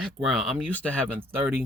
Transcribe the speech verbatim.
background. I'm used to having thirty